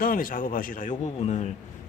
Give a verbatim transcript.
다음에 작업하시라 요 부분을